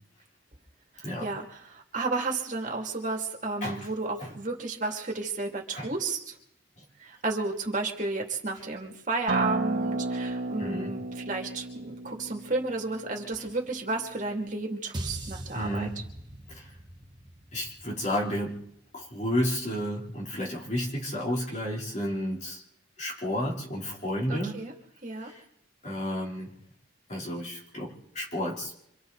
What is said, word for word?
Ja. Ja, aber hast du dann auch so was, ähm, wo du auch wirklich was für dich selber tust? Also, zum Beispiel jetzt nach dem Feierabend, Mhm. hm, vielleicht, hm, guckst du 'n Film oder so was, also, dass du wirklich was für dein Leben tust nach der Arbeit? Mhm. Ich würde sagen, der größte und vielleicht auch wichtigste Ausgleich sind Sport und Freunde. Okay, ja. Ähm, also, ich glaube, Sport